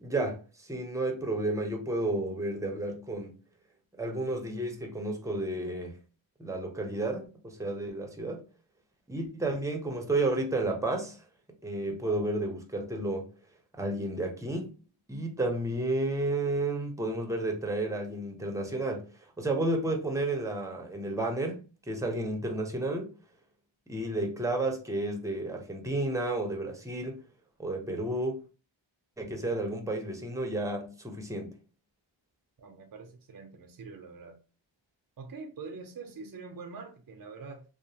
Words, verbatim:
Ya, sí, no hay problema. Yo puedo ver de hablar con algunos D Js que conozco de la localidad, o sea, de la ciudad. Y también, como estoy ahorita en La Paz, eh, puedo ver de buscártelo a alguien de aquí. Y también podemos ver de traer a alguien internacional. O sea, vos le puedes poner en la, en el banner que es alguien internacional y le clavas que es de Argentina o de Brasil o de Perú, eh, que sea de algún país vecino, ya suficiente. No, me parece excelente, me sirve la verdad. Ok, podría ser, sí, sería un buen marketing, la verdad.